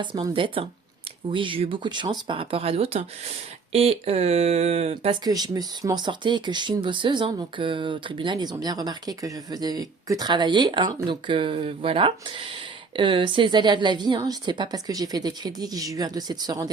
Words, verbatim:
de dette. Oui, j'ai eu beaucoup de chance par rapport à d'autres. Et euh, parce que je me m'en sortais et que je suis une bosseuse, hein, donc euh, au tribunal, ils ont bien remarqué que je faisais que travailler, hein, donc euh, voilà. Euh, c'est les aléas de la vie, hein, c'est pas parce que j'ai fait des crédits que j'ai eu un dossier de se rendre